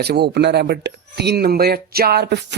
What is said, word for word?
वैसे वो ओपनर है बट तीन नंबर या चार पे